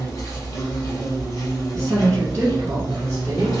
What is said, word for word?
The senator did call backstage.